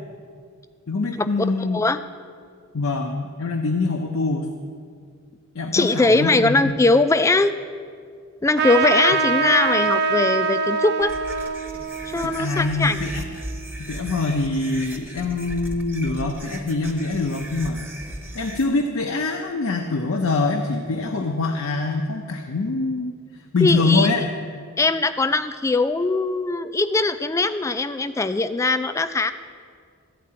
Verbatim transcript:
Thì không biết Học ô tô ừm, á? vâng, em đang tính đi học ô tô. Em em Chị khảo thấy mày có năng rồi. khiếu vẽ, năng khiếu vẽ chính ra mày học về về kiến trúc á, cho nó sang À, chảnh. vẽ vẽ vời thì em được, vẽ thì em vẽ được, nhưng mà em chưa biết vẽ nhà cửa bao giờ, em chỉ vẽ hội họa phong cảnh bình Thì thường thôi ý, đấy. em đã có năng khiếu, ít nhất là cái nét mà em em thể hiện ra nó đã khác.